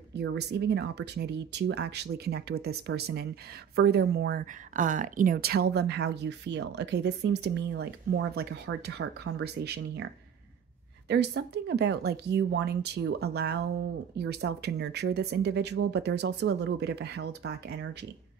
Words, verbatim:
You're receiving an opportunity to actually connect with this person and furthermore, uh, you know, tell them how you feel. Okay, this seems to me like more of like a heart-to-heart conversation here. There's something about like you wanting to allow yourself to nurture this individual, but there's also a little bit of a held back energy.